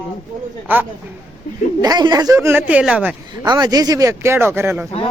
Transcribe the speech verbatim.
Dinosaur નથી એલા ભાઈ, આમાં જેસીબી કેળો કરેલો છે.